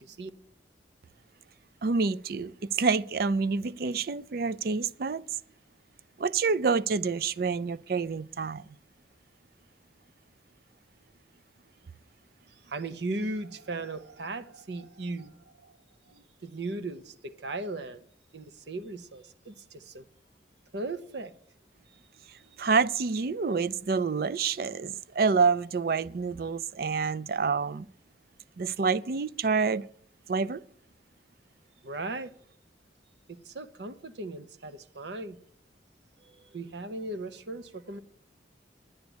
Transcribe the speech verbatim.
You see? Oh, me too. It's like a mini vacation for your taste buds. What's your go to dish when you're craving Thai? I'm a huge fan of Pad See Ew. The noodles, the kailan in the savory sauce. It's just so perfect. Pad see ew, it's delicious. I love the white noodles and um, the slightly charred flavor. Right? It's so comforting and satisfying. Do you have any restaurants recommend?